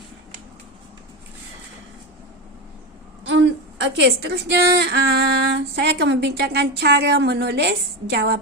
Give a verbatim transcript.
Okey, seterusnya uh, saya akan membincangkan cara menulis jawapan.